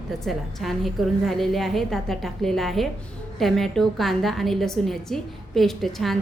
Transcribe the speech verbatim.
तर चला, छान हे करून झालेले आहेत. आता टाकलेला आहे टमॅटो, कांदा आणि लसूण ह्याची पेस्ट छान